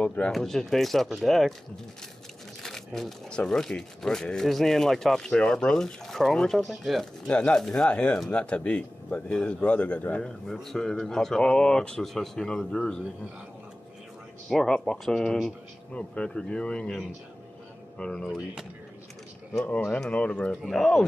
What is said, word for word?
Draft. Well, it's just based off her deck. Mm-hmm. It's a rookie. Rookie. Isn't he in like top? They are brothers. Chrome or something? Yeah. Yeah. Not not him. Not Tabique, but his brother got drafted. Yeah. That's uh, that's hot a box. Just has to see another jersey. More hot boxing. Oh, Patrick Ewing and I don't know Eaton. Uh oh, and an autograph. In oh